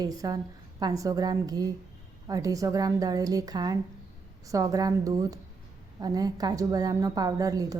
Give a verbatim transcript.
बेसन, પાંચસો ગ્રામ ઘી, અઢીસો ગ્રામ દળેલી ખાંડ, સો ગ્રામ દૂધ અને કાજુ બદામનો પાવડર લીધો